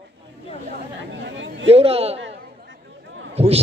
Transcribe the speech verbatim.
एउटा